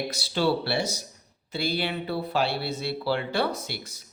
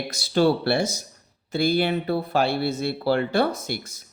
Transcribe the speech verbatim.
x two plus three into five is equal to six.